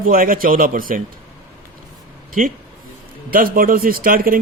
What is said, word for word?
वो आएगा चौदह परसेंट। ठीक, दस बॉटल से स्टार्ट करेंगे।